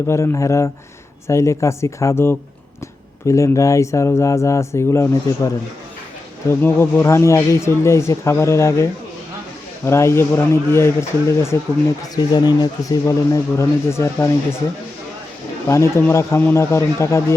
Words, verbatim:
পারেন। হেরা চাইলে কাশি খাদক, plain rice আরও যা যা আছে এগুলাও নিতে পারেন। তো মগো বোরহানি আগেই চলে আইছে খাবারের আগে, ওরা আইয়ে বোরহানি দিয়ে এবার চলে গেছে। কুমনে কিছুই জানি না, কিছুই বলে নাই, বোরহানি দিয়েছে আর পানি দিয়েছে। পানি তোমরা খামো না, কারণ টাকা দিয়ে